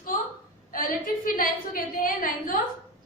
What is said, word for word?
तो electric field lines को कहते हैं लाइंस ऑफ